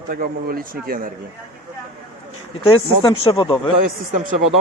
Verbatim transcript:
Tego mówię liczniki energii. I to jest system Mod... przewodowy? To jest system przewodowy.